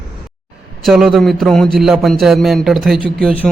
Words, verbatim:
ચલો તો મિત્રો, હું જિલ્લા પંચાયતમાં એન્ટર થઈ ચૂક્યો છું